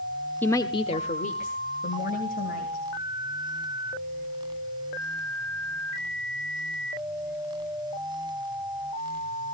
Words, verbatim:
He might be there for weeks, from morning till night.